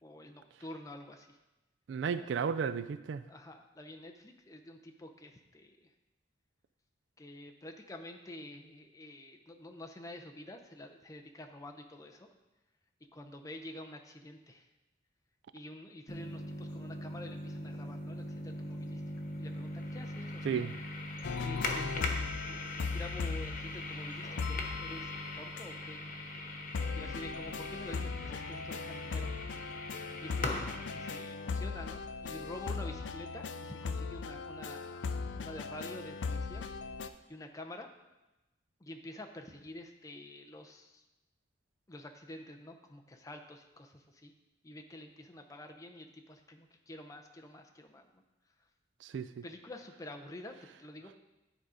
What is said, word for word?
o El Nocturno, algo así. Nightcrawler, dijiste. Ajá, la vi en Netflix, es de un tipo que este que prácticamente eh, no, no, no hace nada de su vida, se, la, se dedica robando y todo eso, y cuando ve llega un accidente, y, un, y salen unos tipos con una cámara y lo empiezan a grabar, ¿no? El accidente automovilístico, y le preguntan, ¿qué haces? Sí. Y grabo el accidente automovilístico, ¿eres tonto o qué? Y así de como, ¿por qué me lo dices? Pues es que esto es carretero. Y este se emociona, ¿no? Y roba una bicicleta, y se consigue una, una, una de radio de policía y una cámara, y empieza a perseguir este los, los accidentes, ¿no? Como que asaltos y cosas así. Y ve que le empiezan a pagar bien y el tipo así como que quiero más, quiero más, quiero más, ¿no? Sí, sí. Película súper aburrida, te lo digo,